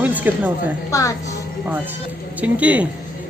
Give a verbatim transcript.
कितने होते हैं? पाँच। पाँच। चिंकी